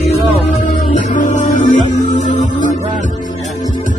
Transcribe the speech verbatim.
Go.